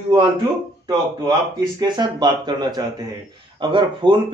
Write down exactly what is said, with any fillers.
You want to talk to, आप किसके साथ बात करना चाहते हैं। अगर फोन